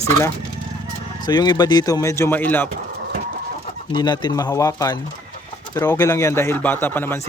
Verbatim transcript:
sila. So yung iba dito medyo mailap, hindi natin mahawakan, pero okay lang yan dahil bata pa naman sila.